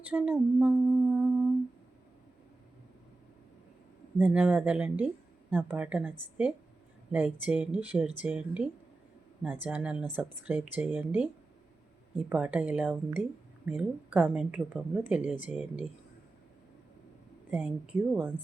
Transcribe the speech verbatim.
చునమ్మా. ధన్యవాదాలండి. నా పాట నచ్చితే లైక్ చేయండి, షేర్ చేయండి, నా ఛానల్ను సబ్స్క్రైబ్ చేయండి. ఈ పాట ఎలా ఉంది మీరు కామెంట్ రూపంలో తెలియజేయండి. Thank you once